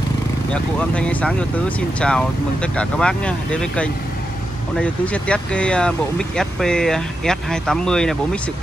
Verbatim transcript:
Nhà cụ âm thanh ánh sáng Vô Tứ xin chào mừng tất cả các bác nhé đến với kênh. Hôm nay Vô Tứ sẽ test cái bộ mic ét pê S hai tám mươi này, bộ mic sự